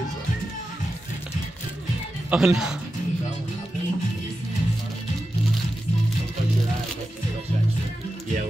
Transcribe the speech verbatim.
Oh no. Yeah.